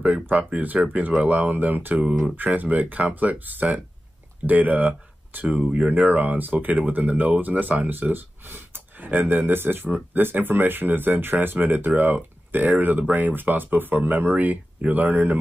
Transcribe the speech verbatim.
big properties of terpenes by allowing them to transmit complex scent data to your neurons located within the nose and the sinuses. And then this, this information is then transmitted throughout the areas of the brain responsible for memory, your learning,